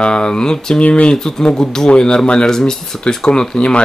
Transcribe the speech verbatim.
Ну, тем не менее, тут могут двое нормально разместиться, то есть комната не маленькая.